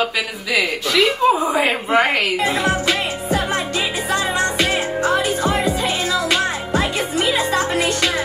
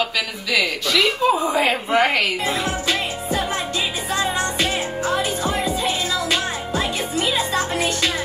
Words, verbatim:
up in his bed. She boy, braids.